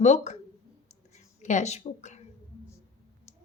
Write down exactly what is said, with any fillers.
book, cash book.